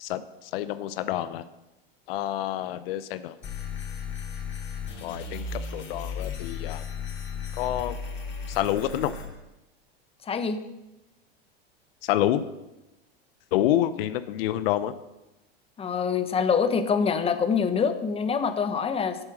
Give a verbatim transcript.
Sa, sa ina mong sa đòn à? À, để xem nào. Rồi, trên cấp độ đòn đó thì uh, có xả lũ có tính không? Xả gì? Xả lũ. Lũ thì nó cũng nhiều hơn đòn á. Ờ, xả lũ thì công nhận là cũng nhiều nước. Nhưng nếu mà tôi hỏi là